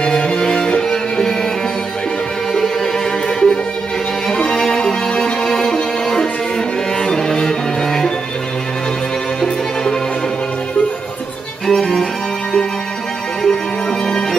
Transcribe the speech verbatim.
(no speech)